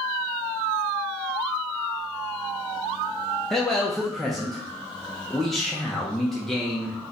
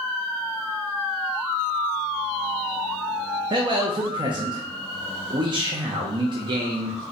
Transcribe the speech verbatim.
Farewell for the present. We shall meet again